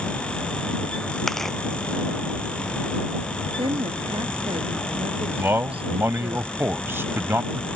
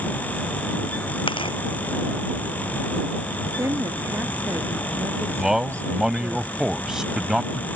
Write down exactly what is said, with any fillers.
More money or force could not